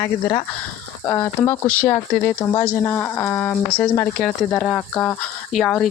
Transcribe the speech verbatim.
ಆಗಿದ್ದೀರಾ. ತುಂಬ ಖುಷಿ ಆಗ್ತಿದೆ. ತುಂಬ ಜನ ಮೆಸೇಜ್ ಮಾಡಿ ಕೇಳ್ತಿದ್ದಾರೆ, ಅಕ್ಕ ಯಾವ ರೀತಿ